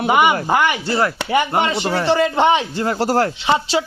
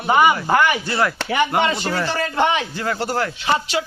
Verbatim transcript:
দাম ভাই জি ভাই একবার সীমিত রেট ভাই জি ভাই কত ভাই সাতশো